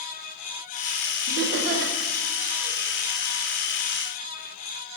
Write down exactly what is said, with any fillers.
(no speech)